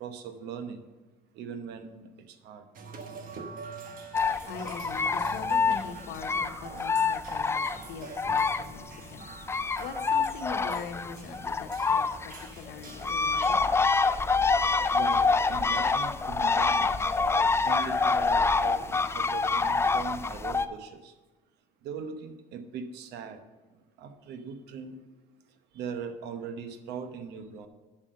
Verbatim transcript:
process of learning, even when it's hard. I agree. The struggle can be part of what makes the journey feel so significant. What's something you learned recently that felt particularly rewarding? Well, I'm trying to imagine only how I felt after the bushes. They were looking a bit sad. After a good trim, they're already sprouting new bloom.